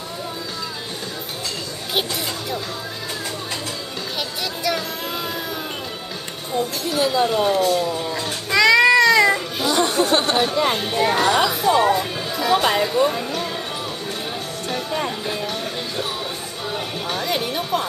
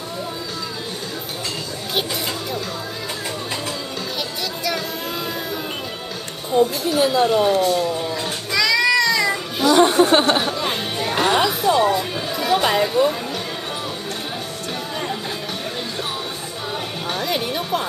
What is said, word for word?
거북이네 나라. 절대 안 돼. 알았어. 그거 말고. 절대 안 돼요. 아니 리노 거